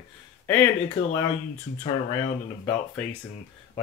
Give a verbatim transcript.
And it could allow you to turn around and about face and